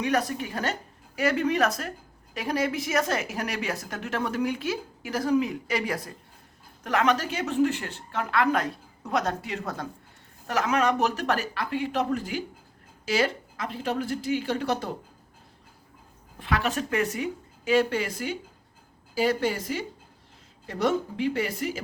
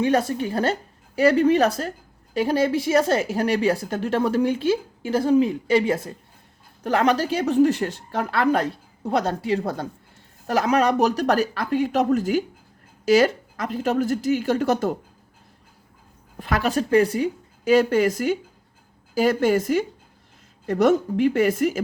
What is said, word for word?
মিল আছে কি এখানে এ বি মিল আছে এখানে এ বি সি আছে এখানে এ বি আছে তাহলে দুইটার মধ্যে মিল কি ইন্টারসেকশন মিল এ বি আছে তাহলে আমাদের কি এই পর্যন্তই শেষ কারণ আর নাই উপাদান টি এর উপাদান তাহলে আমরা বলতে পারি আপেক্ষিক টপোলজি এর আপেক্ষিক টপোলজি টি ইকুয়াল টু কত ফাঁকা সেট পেয়েছি এ পেয়েছি এ পেয়েছি এবং বি পেয়েছি